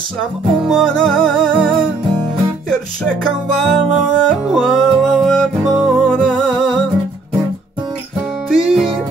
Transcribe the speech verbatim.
Sam umora, jer čekam valove, valove mora.